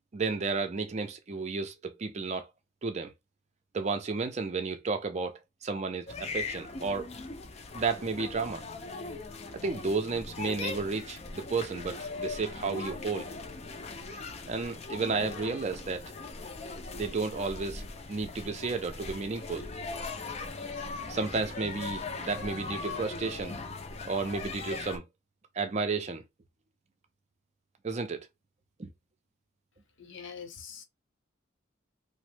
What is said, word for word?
Then there are nicknames you use the people, not to them. The ones you mention when you talk about someone is affection or that may be drama. I think those names may never reach the person, but they shape how you hold. And even I have realized that they don't always need to be shared or to be meaningful. Sometimes maybe that may be due to frustration or maybe due to some admiration, isn't it? Yes.